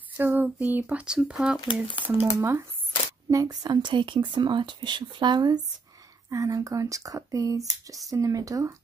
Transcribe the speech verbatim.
Fill the bottom part with some more moss. Next I'm taking some artificial flowers and I'm going to cut these just in the middle.